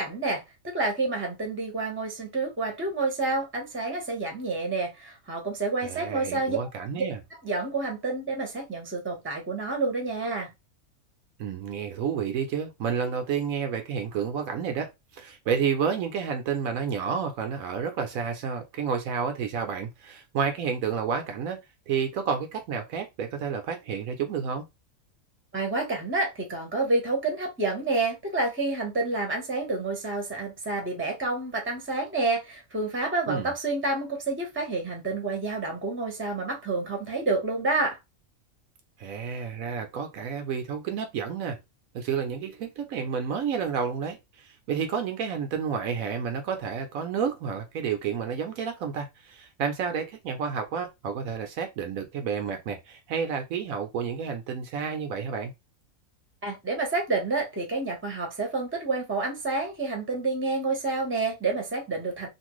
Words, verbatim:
ảnh nè, tức là khi mà hành tinh đi qua ngôi sao trước qua trước ngôi sao, ánh sáng á sẽ giảm nhẹ nè. Họ cũng sẽ quan sát À, ngôi sao hiện do qua cảnh nha. hấp dẫn của hành tinh để mà xác nhận sự tồn tại của nó luôn đó nha. Ừm, nghe thú vị đấy chứ. Mình lần đầu tiên nghe về cái hiện tượng quá cảnh này đó. Vậy thì với những cái hành tinh mà nó nhỏ hoặc là nó ở rất là xa sao cái ngôi sao á thì sao bạn? Ngoài cái hiện tượng là quá cảnh á, thì có còn cái cách nào khác để có thể là phát hiện ra chúng được không? Ngoài quá cảnh á, thì còn có vi thấu kính hấp dẫn nè, tức là khi hành tinh làm ánh sáng từ ngôi sao xa, xa bị bẻ cong và tăng sáng nè. Phương pháp á, vận Ừm, tốc xuyên tâm cũng sẽ giúp phát hiện hành tinh qua dao động của ngôi sao mà mắt thường không thấy được luôn đó. à, ra là có cả cái vi thấu kính hấp dẫn nè. Thực sự là những cái kiến thức này mình mới nghe lần đầu luôn đấy. Vậy thì có những cái hành tinh ngoại hệ mà nó có thể có nước hoặc là cái điều kiện mà nó giống Trái Đất không ta? Làm sao để các nhà khoa học á, họ có thể là xác định được cái bề mặt nè, hay là khí hậu của những cái hành tinh xa như vậy hả bạn? À, để mà xác định á, thì các nhà khoa học sẽ phân tích quang phổ ánh sáng khi hành tinh đi ngang ngôi sao nè, để mà xác định được thạch